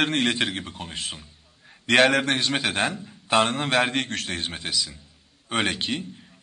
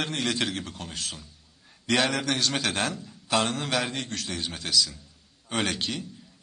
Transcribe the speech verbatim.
iletir gibi konuşsun. Diğerlerine hizmet eden, Tanrı'nın verdiği güçle hizmet etsin. Öyle ki,